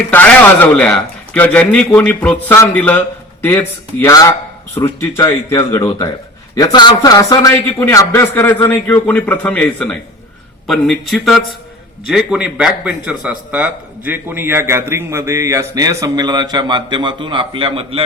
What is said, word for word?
टाळ्या वाजवल्या किंवा ज्यांनी कोणी प्रोत्साहन दिलं तेच या सृष्टीचा इतिहास घडवत आहेत। याचा अर्थ असा नाही की कोणी अभ्यास करायचा नाही किंवा कोणी प्रथम यायचं नाही, पण निश्चितच जे कोणी बॅक बेंचर्स असतात, जे कोणी या गॅदरिंगमध्ये या स्नेहसंमेलनाच्या माध्यमातून आपल्यामधल्या